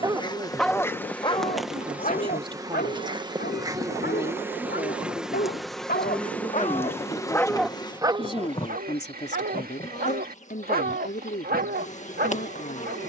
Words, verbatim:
People so close to quiet, and then compared to the roar, turning to the wind or the water, presumably unsophisticated, and then I would leave her, open my eye,